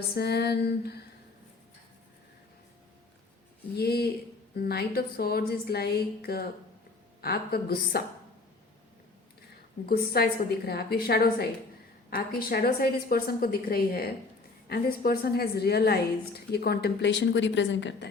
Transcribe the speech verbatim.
person, ये night of swords is like आपका गुस्सा गुस्सा इसको दिख रहा है, आपकी शैडो साइड आपकी शैडो साइड इस पर्सन को दिख रही है, and this person has realised, ये कॉन्टेम्पलेशन को रिप्रेजेंट करता है।